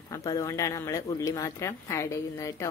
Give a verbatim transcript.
അപ്പോൾ അതുകൊണ്ടാണ് നമ്മൾ ഉള്ളി മാത്രം ആഡ് ചെയ്യുന്നത് കേട്ടോ.